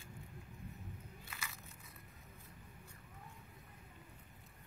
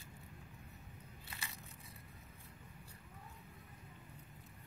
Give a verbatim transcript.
(no speech)